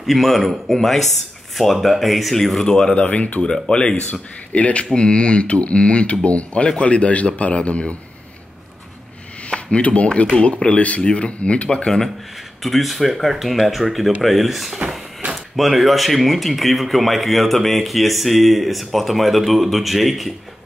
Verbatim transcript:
E mano, o mais foda é esse livro do Hora da Aventura. Olha isso. Ele é tipo muito, muito bom. Olha a qualidade da parada, meu. Muito bom. Eu tô louco pra ler esse livro. Muito bacana. Tudo isso foi a Cartoon Network que deu pra eles. Mano, eu achei muito incrível que o Mike ganhou também aqui esse, esse porta-moeda do, do Jake.